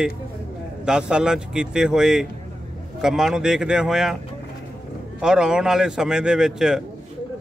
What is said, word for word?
दस सालों च कीते हुए ਕੰਮਾਂ ਨੂੰ ਦੇਖਦੇ ਹੋਇਆਂ और आने वाले समय दे विच